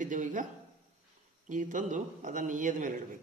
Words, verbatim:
ಇದ್ದೇವೆ ಈಗ ಈಗ ತಂದು ಅದನ್ನು ಏದ ಮೇಲೆ ಇಡಬೇಕು.